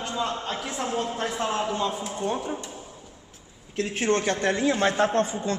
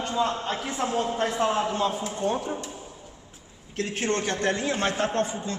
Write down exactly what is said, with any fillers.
Aqui essa moto está instalada uma full contra, que ele tirou aqui a telinha, mas está com a full contra.